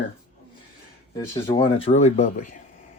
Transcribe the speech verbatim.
This is the one that's really bubbly.